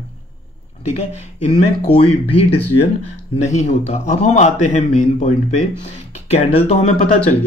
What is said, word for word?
ठीक है, इनमें कोई भी डिसीजन नहीं होता। अब हम आते हैं मेन पॉइंट पे कि कैंडल तो हमें पता चल गया